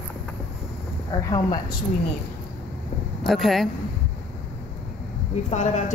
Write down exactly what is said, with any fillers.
or how much we need. Okay. Um, we've thought about